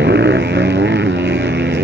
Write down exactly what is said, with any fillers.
(no speech)